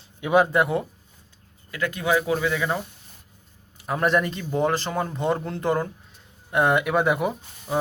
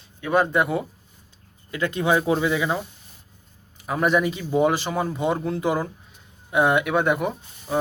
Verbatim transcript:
এবার দেখো এটা কিভাবে করবে দেখে নাও। আমরা জানি কি বল সমান ভর গুণ ত্বরণ। এবার দেখো